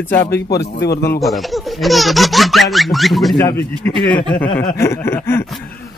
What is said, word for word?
चाय की परिस्थिति वर्तमान खराब